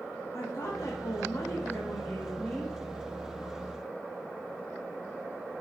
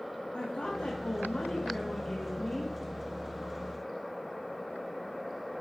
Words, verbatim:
I've got that old money Grandma gave me.